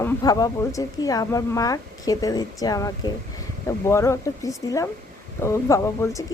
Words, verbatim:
বাবা বলছে কি আমার মা খেতে দিচ্ছে আমাকে, বড় একটা পিস দিলাম, তো বাবা বলছে কি